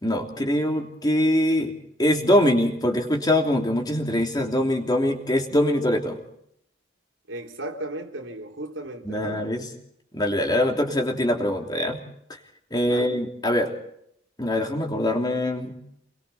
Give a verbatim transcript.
No, creo que es Dominic, porque he escuchado como que muchas entrevistas Dominic, Dominic, que es Dominic Toretto. Exactamente, amigo, justamente. Nada, ¿ves? Dale, dale, ahora me toca hacerte a ti la pregunta, ¿ya? Dale. Eh, a ver, a ver, déjame acordarme.